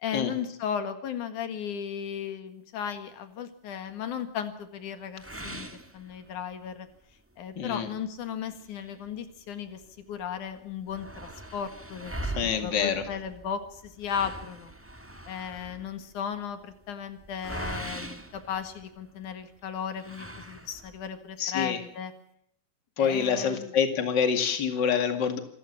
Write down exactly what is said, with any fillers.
Eh, non Mh. solo, poi magari sai a volte ma non tanto per i ragazzini che fanno i driver, ehm, però Mh. non sono messi nelle condizioni di assicurare un buon trasporto del cibo. È A vero. volte le box si aprono, ehm, non sono prettamente capaci di contenere il calore, quindi le cose possono arrivare pure Sì. fredde. Poi la Ehm salsetta magari scivola dal bordo